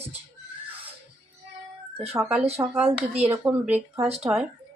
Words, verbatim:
তো সকালে সকাল যদি এরকম ব্রেকফাস্ট হয়